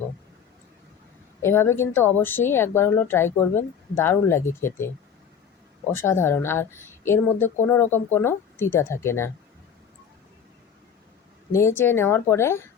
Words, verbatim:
এভাবে কিন্তু অবশ্যই একবার হলো ট্রাই করবেন, দারুণ লাগে খেতে, অসাধারণ। আর এর মধ্যে কোনো রকম কোনো তিতা থাকে না। নেড়ে চেড়ে নেওয়ার পরে